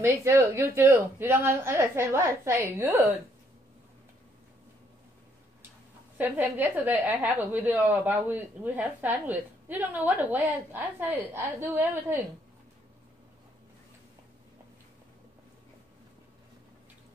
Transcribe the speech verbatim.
Me too. You too. You don't understand what I say. Good. Same time yesterday, I have a video about we we have sandwich. You don't know what the way I, I say. I do everything.